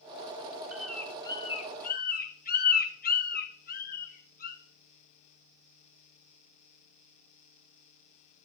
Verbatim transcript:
(no speech)